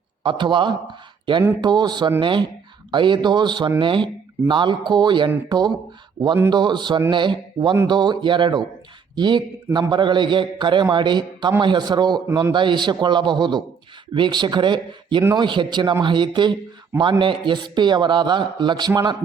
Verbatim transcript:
ಅಥವಾ ಎಂಟು ಸೊನ್ನೆ ಐದು ಸೊನ್ನೆ ನಾಲ್ಕು ಎಂಟು ಒಂದು ಸೊನ್ನೆ ಒಂದು ಎರಡು ಈ ನಂಬರ್ಗಳಿಗೆ ಕರೆ ಮಾಡಿ ತಮ್ಮ ಹೆಸರು ನೋಂದಾಯಿಸಿಕೊಳ್ಳಬಹುದು. ವೀಕ್ಷಕರೇ, ಇನ್ನೂ ಹೆಚ್ಚಿನ ಮಾಹಿತಿ ಮಾನ್ಯ ಎಸ್ ಪಿ ಅವರಾದ ಲಕ್ಷ್ಮಣ